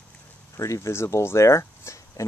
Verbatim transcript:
Pretty visible there. And